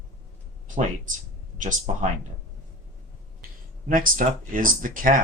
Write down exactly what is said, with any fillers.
plate just behind it. Next up is the cab.